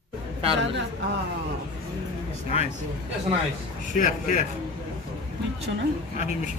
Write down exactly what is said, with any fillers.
Oh, it's nice. That's nice. Chef, chef. Miço, né?